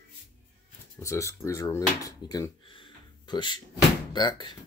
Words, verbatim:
Once those screws are removed, you can push back